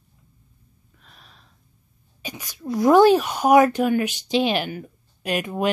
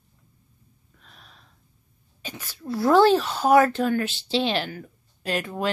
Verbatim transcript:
It's really hard to understand it when